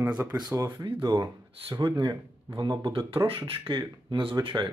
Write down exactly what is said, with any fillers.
Не записував відео, сьогодні воно буде трошечки незвичайне.